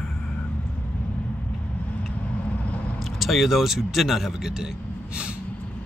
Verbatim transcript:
I'll tell you those who did not have a good day.